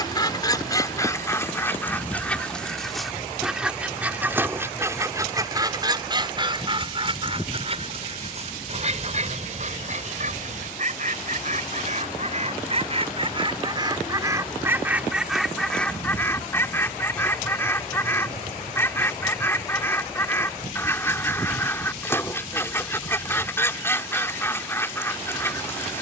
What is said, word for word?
(no speech)